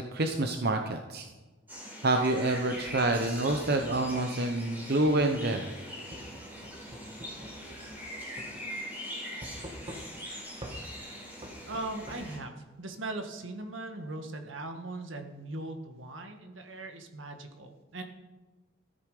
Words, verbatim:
Christmas markets. Have you ever tried roasted almonds in Glühwein? Um, I have. The smell of cinnamon, roasted almonds, and mulled wine in the air is magical. And